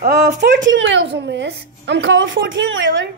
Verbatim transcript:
Uh, fourteen wheels on this. I'm calling fourteen wheeler.